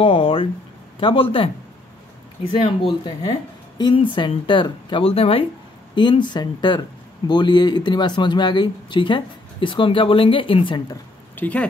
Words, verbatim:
Called, क्या बोलते हैं इसे, हम बोलते हैं इन सेंटर। क्या बोलते हैं भाई, इन सेंटर। बोलिए, इतनी बात समझ में आ गई, ठीक है। इसको हम क्या बोलेंगे, इन सेंटर, ठीक है।